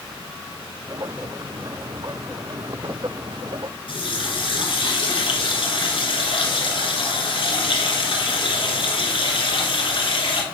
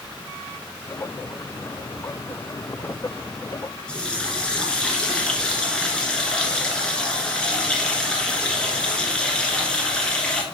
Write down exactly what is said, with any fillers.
(no speech)